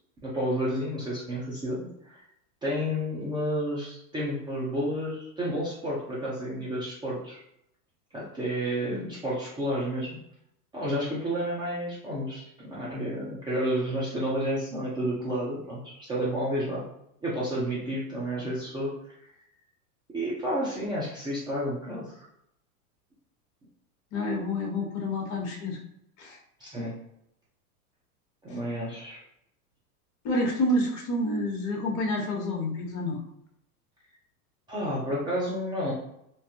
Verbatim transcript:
no Paulo Varzim, não sei se conhece a cidade, tem umas, tem umas boas, tem bom suporte por acaso em nível de esportes, até esportes escolares mesmo. Pá, mas acho que o problema é mais, pronto, também não é que, que agora vais ter nova geração, é tudo colado, pronto, os telemóveis, vá. Eu posso admitir, também às vezes sou. E pá, sim, acho que se estraga um bocado. Não, é bom, é bom pôr a malta a mexer. Sim, também acho. Olha, costumas, costumas acompanhar os Jogos Olímpicos ou não? Pá, por acaso não.